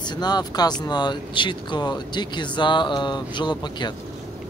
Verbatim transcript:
Ціна вказана чітко тільки за бджолопакет.